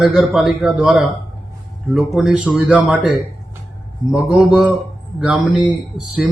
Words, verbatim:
નગરપાલિકા દ્વારા લોકોની સુવિધા માટે મગોબ ગામની સીમ